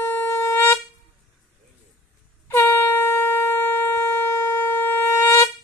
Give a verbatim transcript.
(no speech)